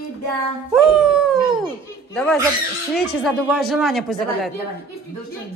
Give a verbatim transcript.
тебя. Давай, свечи задувай, желание пусть загадает.